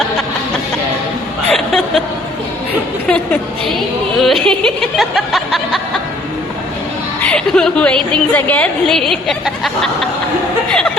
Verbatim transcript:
Waiting sa Gedli.